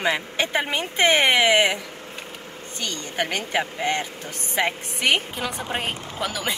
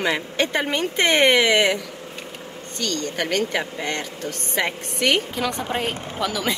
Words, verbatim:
È talmente, sì, è talmente aperto, sexy, che non saprei quando metterlo.